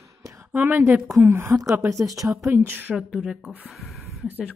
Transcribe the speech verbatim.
Ամեն դեպքում, հատկապես այս չափը, ինձ շատ դուրեկավ։